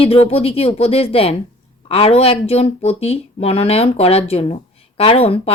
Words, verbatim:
দ্রৌপদীকে উপদেশ দেন আরও একজন পতি মনোনয়ন করার জন্য, কারণ